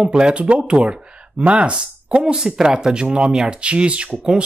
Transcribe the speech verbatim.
completo do autor. Mas, como se trata de um nome artístico com